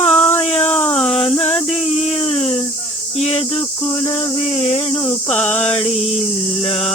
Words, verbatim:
മായാനദിയിൽ Yadukula Venu പാടിയില്ല.